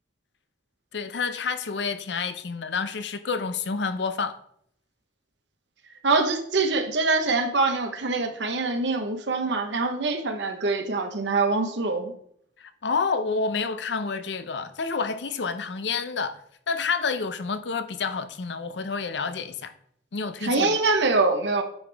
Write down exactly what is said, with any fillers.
对，它的插曲我也挺爱听的，当时是各种循环播放。然后这这这这段时间，不知道你有看那个唐嫣的《恋无双》吗？然后那上面的歌也挺好听的，还有汪苏泷。哦，我我没有看过这个，但是我还挺喜欢唐嫣的。那她的有什么歌比较好听呢？我回头也了解一下。你有推荐吗？唐嫣应该没有没有